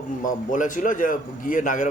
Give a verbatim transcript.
বলেছিল যে গিয়ে নাগের